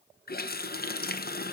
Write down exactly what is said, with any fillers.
(no speech)